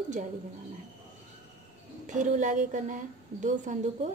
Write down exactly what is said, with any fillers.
जाली बनाना है। फिर उल आगे करना है, दो फंदों को